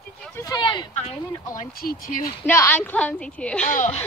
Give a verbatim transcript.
Did you just say I'm, I'm an auntie too? No, I'm clumsy too. Oh.